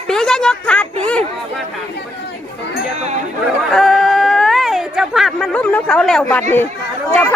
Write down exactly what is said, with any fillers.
ปีจะยกถาดปีเอ้ยเจ้าภาพมันลุ่มน้ำเขาแล้วบัดนี้เจ้า